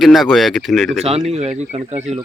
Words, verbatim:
ਕਿੰਨਾ ਕੁ ਹੋਇਆ ਕਿੱਥੇ ਨੇੜੇ ਨੁਕਸਾਨ ਨਹੀਂ ਹੋਇਆ ਜੀ, ਕਣਕਾਂ ਸੀ